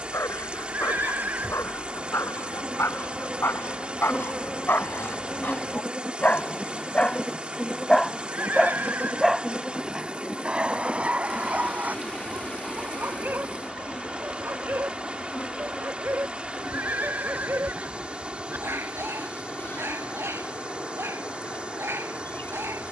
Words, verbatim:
(no speech)